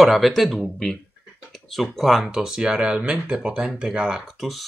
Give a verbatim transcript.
Ora avete dubbi su quanto sia realmente potente Galactus?